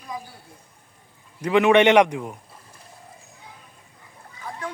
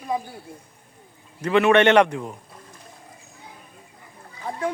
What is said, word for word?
দিব, উড়াইলে লাভ দিব।